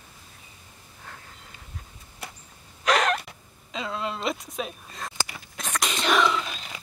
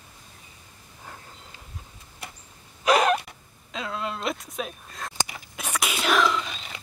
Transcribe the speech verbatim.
I don't remember what to say.